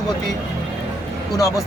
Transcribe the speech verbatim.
কোনো অবস্থা